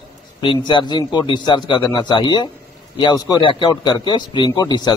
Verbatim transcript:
spring charging को discharge कर देना चाहिए या उसको रैक आउट करके स्प्रिंग को डिस्चार्ज